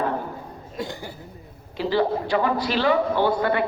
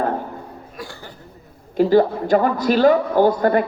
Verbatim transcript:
কিন্তু যখন ছিল অবস্থাটা